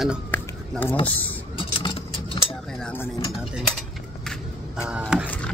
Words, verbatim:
ano ng hose, kaya kailangan natin uh,